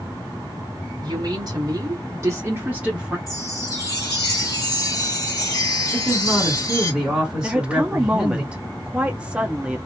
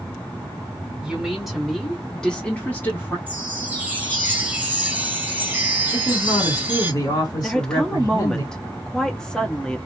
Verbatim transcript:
You mean to me? Disinterested friends? It does not assume the office There had come a moment, quite suddenly,